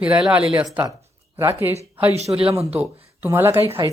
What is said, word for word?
फिरायला आलेले असतात. राकेश हा ईश्वरीला म्हणतो, तुम्हाला काही खायचं